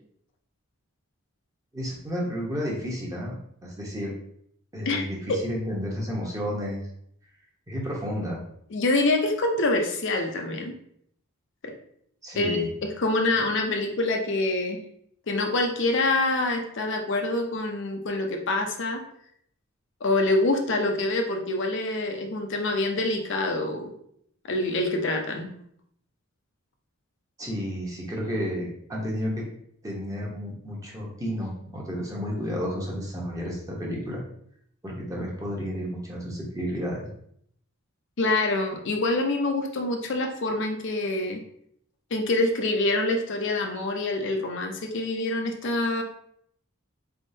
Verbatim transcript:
Es una película difícil, ¿ah? Es decir, eh, difícil entender esas emociones. Es muy profunda. Yo diría que es controversial también. Eh, Sí, es como una, una película que, que no cualquiera está de acuerdo con, con lo que pasa o le gusta lo que ve, porque igual es, es un tema bien delicado el, el que tratan. sí, sí, creo que han tenido que tener mu- mucho tino o tener que ser muy cuidadosos al desarrollar esta película, porque tal vez podría herir muchas susceptibilidades. Claro, igual a mí me gustó mucho la forma en que, en que describieron la historia de amor y el, el romance que vivieron esta